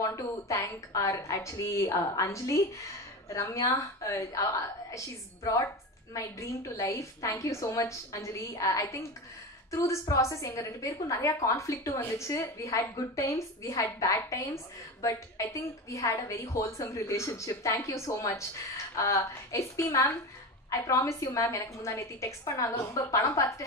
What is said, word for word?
I want to thank our actually uh, Anjali, Ramya. Uh, uh, she's brought my dream to life. Thank you so much, Anjali. Uh, I think through this process, enga rendu perku nariya conflict vanduchu. We had good times, we had bad times, but I think we had a very wholesome relationship. Thank you so much. Uh, S P ma'am, I promise you ma'am, எனக்கு முன்னாடி text பண்ணாங்க ரொம்ப பணம் பார்த்துட்டு